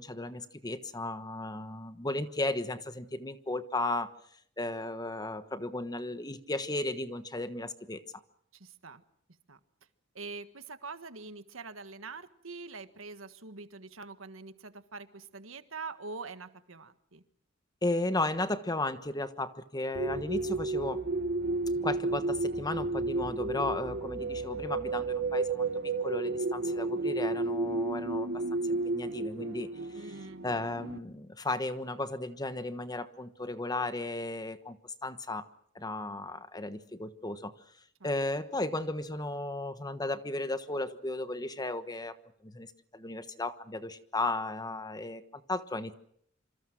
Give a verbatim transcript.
cedo la mia schifezza volentieri, senza sentirmi in colpa, ehm, proprio con l il piacere di concedermi la schifezza. Ci sta, ci sta. E questa cosa di iniziare ad allenarti, l'hai presa subito, diciamo, quando hai iniziato a fare questa dieta o è nata più avanti? Ehm, no, è nata più avanti in realtà, perché all'inizio facevo qualche volta a settimana un po' di nuoto, però, uhm, come ti dicevo prima, abitando in un paese molto piccolo le distanze da coprire erano erano abbastanza impegnative, quindi, Mh. ehm, fare una cosa del genere in maniera appunto regolare, con costanza era era difficoltoso. Cer Ehm, poi quando mi sono sono andata a vivere da sola subito dopo il liceo, che appunto mi sono iscritta all'università, ho cambiato città e quant'altro, ho ini